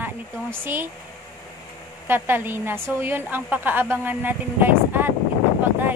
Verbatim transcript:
nitong si Catalina. So yun ang pakaabangan natin guys, at ito pa guys.